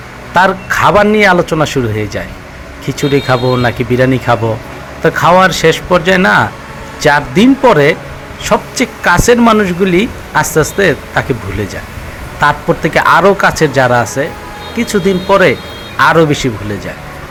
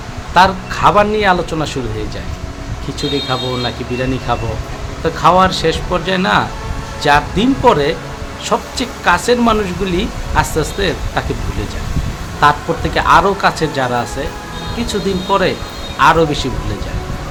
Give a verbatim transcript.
তার খাবার নিয়ে আলোচনা শুরু হয়ে যায়, খিচুড়ি খাবো নাকি বিরিয়ানি খাবো। তো খাওয়ার শেষ পর্যায়ে না চার দিন পরে সবচেয়ে কাছের মানুষগুলি আস্তে আস্তে তাকে ভুলে যায়, তারপর থেকে আরও কাছের যারা আছে কিছুদিন পরে আরও বেশি ভুলে যায়।